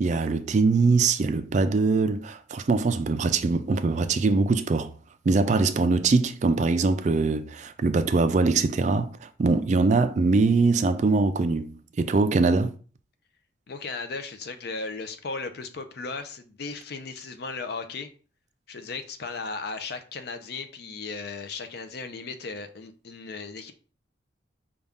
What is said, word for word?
Il y a le tennis, il y a le paddle. Franchement, en France, on peut pratiquer, on peut pratiquer beaucoup de sports. Mais à part les sports nautiques, comme par exemple euh, le bateau à voile, et cetera. Bon, il y en a, mais c'est un peu moins reconnu. Et toi, au Canada? Moi, au Canada, je te dirais que le, le sport le plus populaire, c'est définitivement le hockey. Je te dirais que tu parles à, à chaque Canadien, puis euh, chaque Canadien a limite euh, une, une- une équipe